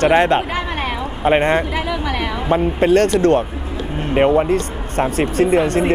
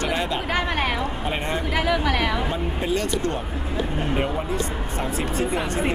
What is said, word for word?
จะได้แบบได้มาแล้วอะไรนะฮะได้เลิกมาแล้วมันเป็นเลิกสะดวกเดี๋ยววันที่สามสิบสิ้นเดือนสิ้นเดือน